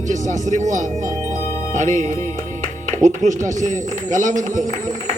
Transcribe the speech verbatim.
सासरे बुवा आणि उत्कृष्ट असे कलावंत